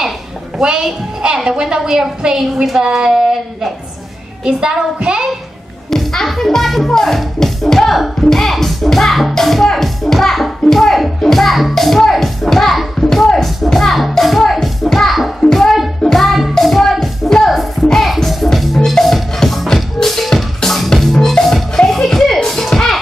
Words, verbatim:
And wait, and the one that we are playing with the legs. Is that okay? Acting back and forth. Go and back, forth, back, forth, back, forth, back, forth, back, forth, back, forth, back, forth, slow and. Basic two.